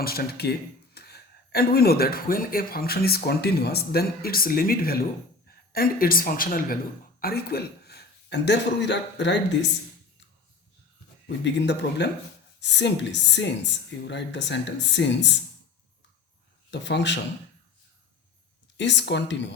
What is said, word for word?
constant k, and we know that when a function is continuous, then its limit value and its functional value are equal, and therefore we write this. We begin the problem simply. Since, you write the sentence, since the function is continuous,